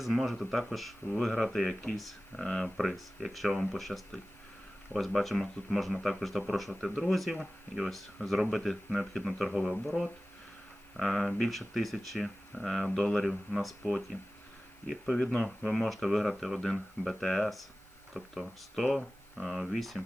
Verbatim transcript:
зможете також виграти якийсь е, приз, якщо вам пощастить. Ось бачимо, тут можна також запрошувати друзів і ось зробити необхідний торговий оборот е, більше тисячі е, доларів на споті. І відповідно ви можете виграти один бі те ес, тобто сто вісім